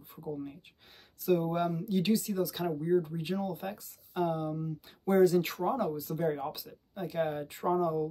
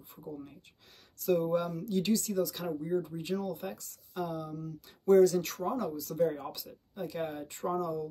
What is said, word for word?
for Golden Age. So um, you do see those kind of weird regional effects. Um, whereas in Toronto, it's the very opposite. Like uh, Toronto